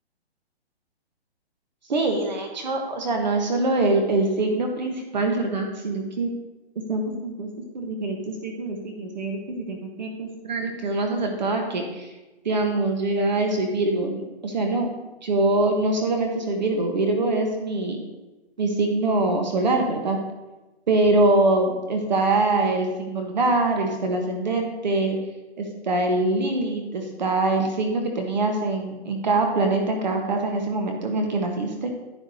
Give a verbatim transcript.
Sí, de hecho, o sea, no es solo el, el signo principal, ¿verdad? Sino que estamos compuestos por diferentes tipos de signos. Hay algo que se llama carta astral, que es más acertada que, digamos, yo diga, ay, soy Virgo. O sea, no, yo no solamente soy Virgo, Virgo es mi, mi signo solar, ¿verdad? Pero está el signo lunar, está el ascendente, está el Lilith, está el signo que tenías en, en cada planeta, en cada casa en ese momento en el que naciste.